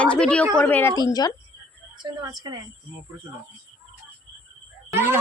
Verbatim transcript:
Challenge video করবে এরা তিনজন।